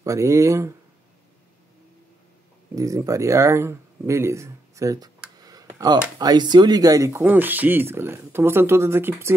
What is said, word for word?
Pareia. Desemparear. Beleza, certo? Ó, aí se eu ligar ele com o X, galera, eu tô mostrando todas aqui pra vocês.